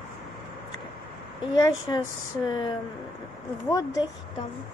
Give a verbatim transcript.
Я сейчас э, в отдыхе там.